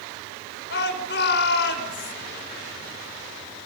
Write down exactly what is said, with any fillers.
Advance!